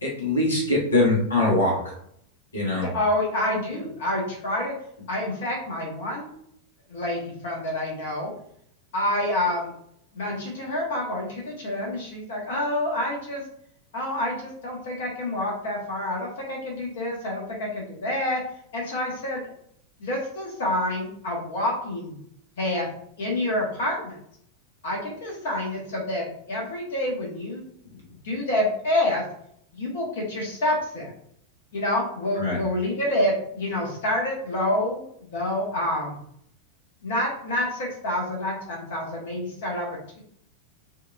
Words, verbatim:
At least get them on a walk, you know? Oh, I do. I try to I in fact, my one lady friend that I know, I, um, mentioned to her about going to the gym, she's like, "Oh, I just oh, I just don't think I can walk that far. I don't think I can do this. I don't think I can do that." And so I said, "Let's design a walking path in your apartment. I can design it so that every day when you do that path, you will get your steps in. You know, we'll, Right. we'll leave it at, you know, start it low, low, um, not not six thousand, not ten thousand, maybe start out with two.